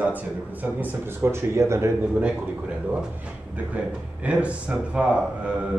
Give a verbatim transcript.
Dakle, sad nisam preskočio jedan red, nego nekoliko redova. Dakle, R sa dva